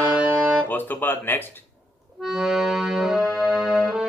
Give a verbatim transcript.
ਉਸ ਤੋਂ ਬਾਅਦ ਨੈਕਸਟ